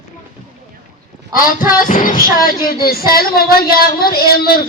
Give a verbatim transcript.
altı sınıf şagirdi Səlimova Yağmur Elnur